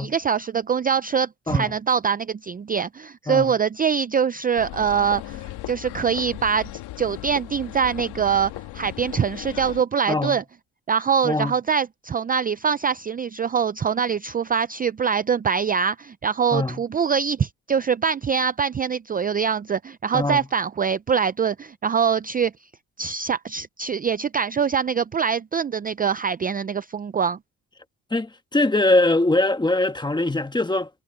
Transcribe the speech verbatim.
一个小时的公交车才能到达那个景点，嗯、所以我的建议就是，呃，就是可以把酒店定在那个海边城市，叫做布莱顿。嗯然后，然后再从那里放下行李之后，从那里出发去布莱顿白崖，然后徒步个一天，就是半天啊，半天的左右的样子，然后再返回布莱顿，然后去下去也去感受一下那个布莱顿的那个海边的那个风光。哎，这个我要我要讨论一下，就是说